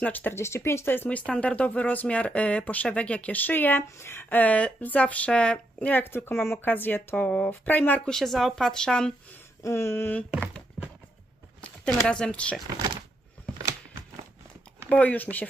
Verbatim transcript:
na czterdzieści pięć, to jest mój standardowy rozmiar poszewek, jakie szyję. Zawsze, jak tylko mam okazję, to w Primarku się zaopatrzam. Tym razem trzy. Bo już mi się